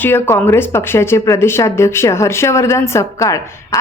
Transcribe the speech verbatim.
राष्ट्रीय काँग्रेस पक्षाचे प्रदेशाध्यक्ष हर्षवर्धन सपकाळ